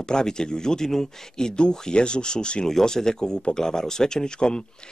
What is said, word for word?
praviteľu Judinu i duch Jezusu, synu Jozedekovu, poglávaru svećeničkom,